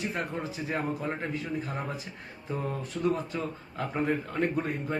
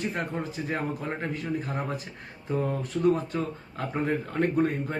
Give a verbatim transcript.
কারণ হচ্ছে যে আমার গলাটা ভীষণই খারাপ আছে, তো শুধুমাত্র আপনাদের অনেকগুলো ইনকোয়ারি